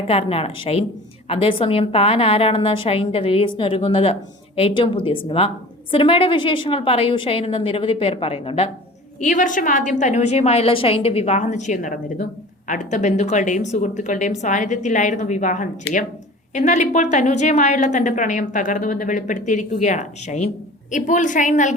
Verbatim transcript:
കാരനാണ് ഷൈൻ. അതേസമയം താൻ ആരാണെന്ന ഷൈൻ്റെ റിലീസിന് ഒരുങ്ങുന്നത് ഏറ്റവും പുതിയ സിനിമ. സിനിമയുടെ വിശേഷങ്ങൾ പറയൂ ഷൈൻ എന്ന് നിരവധി പേർ പറയുന്നുണ്ട്. ഈ വർഷം ആദ്യം തനൂജയുമായുള്ള ഷൈൻ്റെ വിവാഹ നിശ്ചയം നടന്നിരുന്നു. അടുത്ത ബന്ധുക്കളുടെയും സുഹൃത്തുക്കളുടെയും സാന്നിധ്യത്തിലായിരുന്നു വിവാഹ നിശ്ചയം. എന്നാൽ ഇപ്പോൾ തനൂജയുമായുള്ള തന്റെ പ്രണയം തകർന്നുവെന്ന് വെളിപ്പെടുത്തിയിരിക്കുകയാണ് ഷൈൻ. ഇപ്പോൾ ഷൈൻ നൽകി